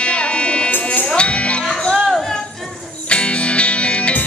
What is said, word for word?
(no speech)